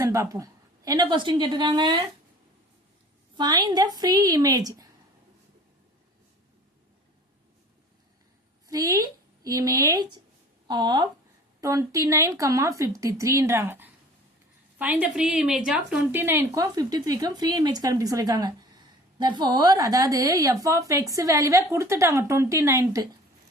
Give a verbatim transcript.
பாப்போம். என்ன क्वेश्चन கேட்டிருக்காங்க? find the free image. free image of twenty-nine, fifty-three ன்றாங்க. find the free image of twenty-nine க்கும் fifty-three க்கும் free image கண்டுபிடிக்க சொல்லிருக்காங்க. therefore அதாவது f of x வேல்யூவை கொடுத்துட்டாங்க twenty-nine க்கு.